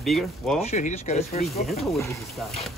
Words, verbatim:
Bigger? Well, sure, he just got his first go. Let's be gentle with this stuff.